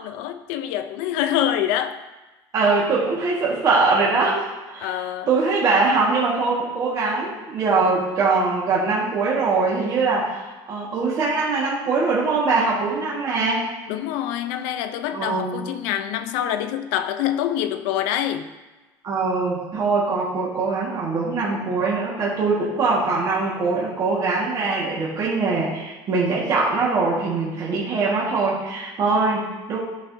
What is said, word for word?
Nữa, chứ bây giờ cũng thấy hơi hơi rồi đó. Ờ, tôi cũng thấy sợ sợ rồi đó. Ờ. Tôi thấy bà học nhưng mà thôi cũng cố gắng. Giờ còn gần năm cuối rồi, hình như là ờ, ừ sang năm là năm cuối rồi đúng không? Bà học bốn năm mà. Đúng rồi, năm nay là tôi bắt đầu học vô Ờ, chuyên ngành, năm sau là đi thực tập là có thể tốt nghiệp được rồi đấy. ờ, thôi còn cố, cố gắng còn đúng năm cuối nữa. Tại tôi cũng còn còn năm cuối nữa, cố gắng ra để được cái nghề mình đã chọn nó rồi thì mình phải đi theo nó thôi. Thôi, đúng